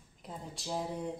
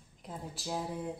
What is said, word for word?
I got a jetted